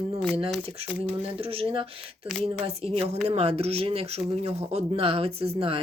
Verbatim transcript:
І навіть якщо ви йому не дружина, то він вас, і в нього нема дружини, якщо ви в нього одна, ви це знаєте.